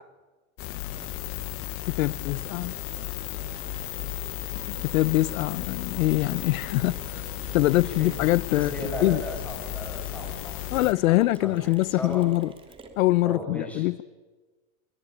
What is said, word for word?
كتاب تسعة كتاب بيسقع ايه يعني؟ انت بدأت تجيب حاجات ايه؟ اه لا سهلها كده عشان بس احنا اول مرة اول مرة في اللعبة دي.